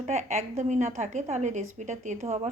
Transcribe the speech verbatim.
একদমই না থাকে তাহলে রেসিপিটা তেতো হওয়ার